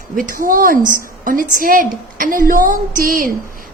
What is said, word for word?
with horns on its head and a long tail,